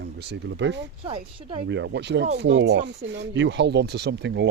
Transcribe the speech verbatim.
Receiver LaBouffe. Okay, should I Here we are. Watch you don't fall off. You hold on to something long.